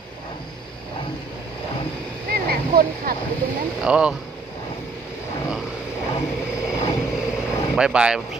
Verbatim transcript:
นั่นแหละคนขับอยู่ตรงนั้นโอ้บายบาย